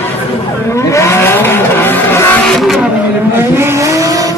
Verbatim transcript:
(no speech)